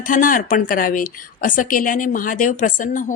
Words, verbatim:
अर्पण करावे. असं केल्याने महादेव प्रसन्न हो